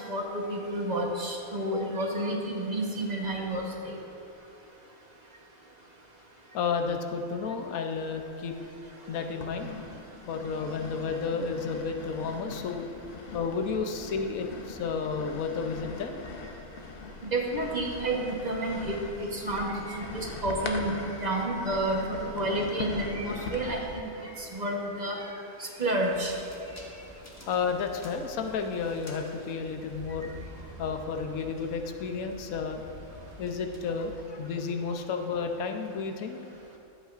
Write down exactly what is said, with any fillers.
what do people watch. So it was a little breezy when I was there. Uh, that's good to know. I'll uh, keep that in mind for uh, when the weather is a bit warmer. So, uh, would you say it's uh, worth a visit then? Definitely, I would recommend it. It's not the cheapest coffee in town. Uh, for the quality and the atmosphere, I think it's worth the splurge. Uh, that's fair. Sometimes uh, you have to pay a little more uh, for a really good experience. Uh, is it uh, busy most of the time, do you think?